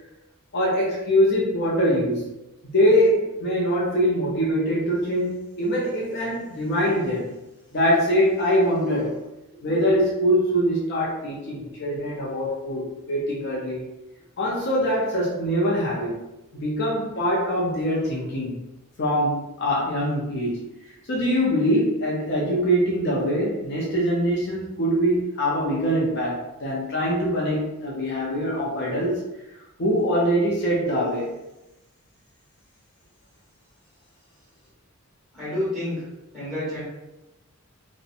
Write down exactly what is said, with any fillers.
or exclusive water use. They may not feel motivated to change, even if and remind them. That said, I wonder whether schools should start teaching children about food eating early, also that sustainable habit become part of their thinking from a young age. So, do you believe ed- educating the way next generation could be have a bigger impact than trying to connect the behavior of adults who already set the way? I do think younger